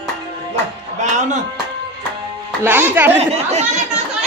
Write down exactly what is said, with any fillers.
Lah, baon na. Lang ka.